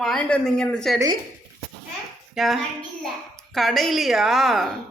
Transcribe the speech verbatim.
வாங்கிட்டு வந்தீங்க இந்த செடி கடையிலையா?